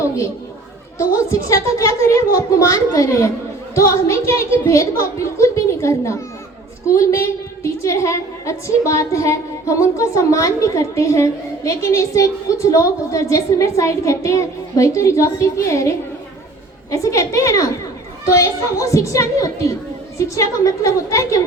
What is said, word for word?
होंगे, तो वो शिक्षा का क्या कर रहे हैं, वो अपमान कर रहे हैं। तो हमें क्या है कि भेदभाव बिल्कुल भी नहीं करना। स्कूल में टीचर है, अच्छी बात है, हम उनका सम्मान भी करते हैं, लेकिन इससे कुछ लोग उधर जैसलमेर साइड कहते हैं भाई तेरी जाति की है रे, ऐसे कहते हैं ना, तो ऐसा वो शिक्षा नहीं होती। शिक्षा का मतलब होता है कि